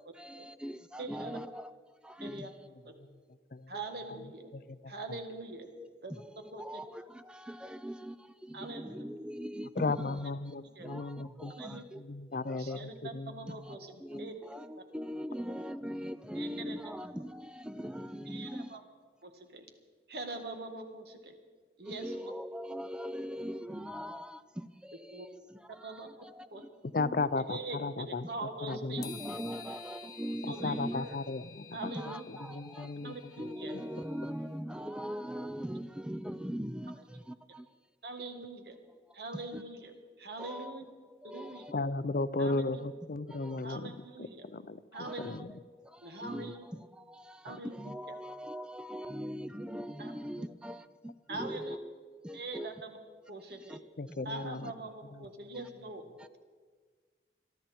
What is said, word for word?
Hallelujah. Hallelujah. The Lord Glory be to your name, Jesus. Hallelujah. Ramahanda Hallelujah. Saya Hallelujah. Karere Shere na Kiri baba baba so eh eh kere baba eh baba baba so eh kere baba baba so eh yes Lord. Yes, Lord. Kere baba baba Dabra Baba eh Karada and Basta call those things Karada that are Dabra Baba Hari Hallelujah. Hallelujah. Hallelujah. Hallelujah. Hallelujah. Hallelujah. Dalam Roboro Hallelujah. Rama Hallelujah. Hallelujah. Hallelujah. Hallelujah. Hallelujah. Eh, da, da, ba, ko, se, te. Ah, ba, ba, ba, ba, ko, se. Yes, Lord.